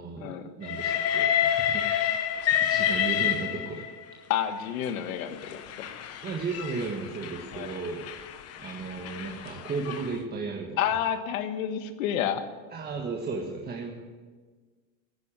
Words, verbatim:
なんでしたっけ、一番有名なところ。あ、自由な女神とかですか。自由な女神もそうですけど、あのなんか広告でいっぱいある。ああ、タイムズスクエア。ああ、そうです。タイム